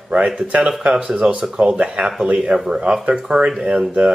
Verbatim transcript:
right? The Ten of Cups is also called the happily ever after card, and uh,